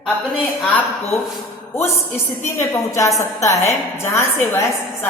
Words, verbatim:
अपने आप को उस स्थिति में पहुंचा सकता है जहां से वह